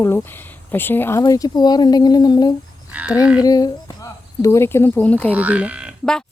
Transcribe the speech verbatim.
ഉള്ളൂ. പക്ഷേ ആ വഴിക്ക് പോകാറുണ്ടെങ്കിലും നമ്മൾ ഇത്രയും ഒരു ദൂരേക്കൊന്നും പോകുന്നു കരുതിയില്ല. ബാ